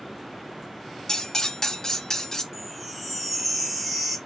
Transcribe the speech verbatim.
(no speech)